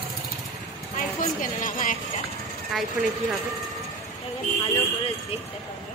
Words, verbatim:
IPhone কেন না আমার একটা আইফোনে কি হবে ভালো করে দেখতে পাবো।